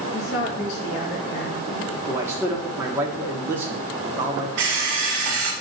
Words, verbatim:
You saw it Luciana. So I stood up with my rifle and listened with all my...